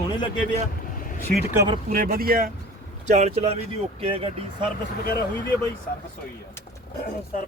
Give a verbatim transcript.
ਸੋਹਣੇ ਲੱਗੇ ਪਿਆ। ਸੀਟ ਕਵਰ ਪੂਰੇ ਵਧੀਆ, ਚਾਲ ਚਲਾਵੀ ਦੀ ਓਕੇ ਹੈ ਗੱਡੀ। ਸਰਵਿਸ ਵਗੈਰਾ ਹੋਈ ਵੀ ਹੈ ਬਾਈ? ਸਰਵਿਸ ਹੋਈ ਆ। ਸਰਵਿਸ